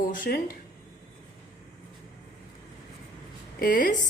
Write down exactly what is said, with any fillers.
quotient is